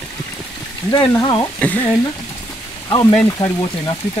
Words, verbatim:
Then how? Men, how many carry water in Africa?